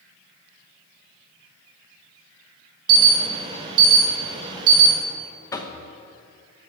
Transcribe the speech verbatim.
(no speech)